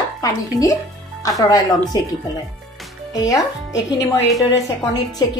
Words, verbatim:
পানীখিনি আঁতৰাই ল'ম চেকি পেলাই। এয়া এইখিনি মই এইদৰে চেকনিত চেকি